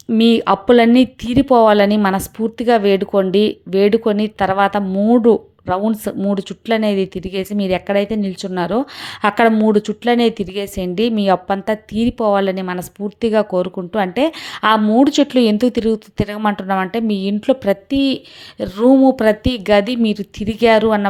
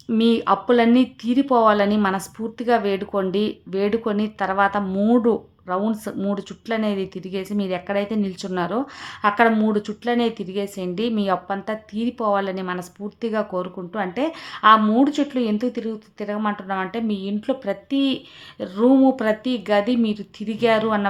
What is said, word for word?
మీ అప్పులన్నీ తీరిపోవాలని మనస్ఫూర్తిగా వేడుకోండి. వేడుకొని తర్వాత మూడు రౌండ్స్ మూడు చుట్లు అనేది తిరిగేసి మీరు ఎక్కడైతే నిల్చున్నారో అక్కడ మూడు చుట్లు అనేది తిరిగేసేయండి. మీ అప్పంతా తీరిపోవాలని మనస్ఫూర్తిగా కోరుకుంటూ, అంటే ఆ మూడు చుట్లు ఎందుకు తిరుగు తిరగమంటున్నామంటే మీ ఇంట్లో ప్రతి రూము ప్రతి గది మీరు తిరిగారు అన్న